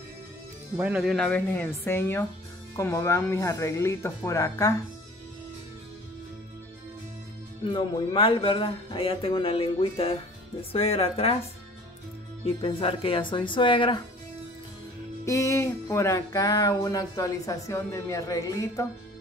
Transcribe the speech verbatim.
Bueno, de una vez les enseño cómo van mis arreglitos por acá. No muy mal, ¿verdad? Allá tengo una lengüita de suegra atrás y pensar que ya soy suegra. Y por acá una actualización de mi arreglito.